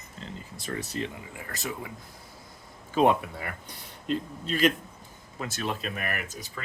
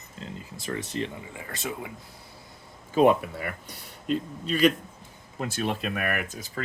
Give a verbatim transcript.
and you can sort of see it under there, so it would go up in there. You, you get, once you look in there, it's, it's pretty